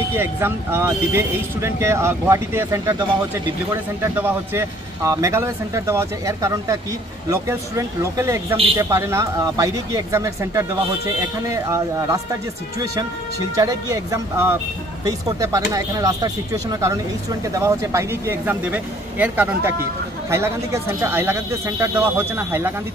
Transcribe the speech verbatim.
কি এক্সাম দিবে এই স্টুডেন্টকে গুয়াহাটিতে সেন্টার দেওয়া হচ্ছে, ডিব্রুগড়ে সেন্টার দেওয়া হচ্ছে, মেঘালয়ে সেন্টার দেওয়া হচ্ছে। এর কারণটা কি, লোকাল স্টুডেন্ট লোকালে এক্সাম দিতে পারে না, বাইরে গিয়ে এক্সামের সেন্টার দেওয়া হচ্ছে। এখানে রাস্তার যে সিচুয়েশন, শিলচরে গিয়ে এক্সাম ফেস করতে পারে না, এখানে রাস্তার সিচুয়েশনের কারণে এই স্টুডেন্টকে দেওয়া হচ্ছে বাইরে গিয়ে এক্সাম দেবে। এর কারণটা কি, হাইলাকান্দিকে সেন্টার হাইলাকান্দিতে সেন্টার দেওয়া হচ্ছে না, হাইলাকান্দি